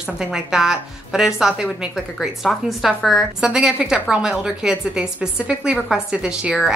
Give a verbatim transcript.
something like that, but I just thought they would make like a great stocking stuffer. Something I picked up for all my older kids that they specifically requested this year,